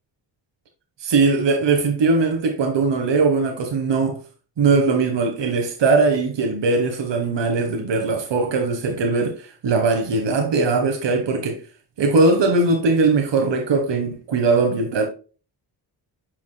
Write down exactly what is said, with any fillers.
Sí, de- definitivamente cuando uno lee o ve una cosa no, no es lo mismo el, el estar ahí y el ver esos animales, el ver las focas de cerca, el ver la variedad de aves que hay, porque Ecuador tal vez no tenga el mejor récord en cuidado ambiental.